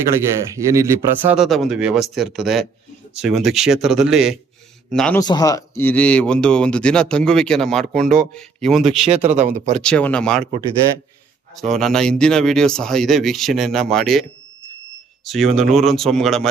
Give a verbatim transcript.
ಗಳಿಗೆ ಏನಿಲ್ಲಿ ಪ್ರಸಾದದ ಒಂದು ವ್ಯವಸ್ಥೆ ಇರ್ತದೆ. ಸೊ ಈ ಒಂದು ಕ್ಷೇತ್ರದಲ್ಲಿ ನಾನು ಸಹ ಇಲ್ಲಿ ಒಂದು ಒಂದು ದಿನ ತಂಗುವಿಕೆಯನ್ನ ಮಾಡಿಕೊಂಡು ಈ ಒಂದು ಕ್ಷೇತ್ರದ ಒಂದು ಪರಿಚಯವನ್ನ ಮಾಡಿಕೊಟ್ಟಿದೆ. ಸೊ ನನ್ನ ಹಿಂದಿನ ವಿಡಿಯೋ ಸಹ ಇದೆ, ವೀಕ್ಷಣೆಯನ್ನ ಮಾಡಿ. ಸೊ ಈ ಒಂದು ನೂರೊಂದು ಸೋಮಗಳ